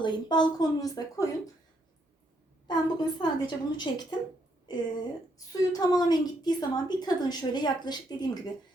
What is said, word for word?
alayım. Balkonunuza koyun. Ben bugün sadece bunu çektim. Ee, suyu tamamen gittiği zaman bir tadın şöyle, yaklaşık dediğim gibi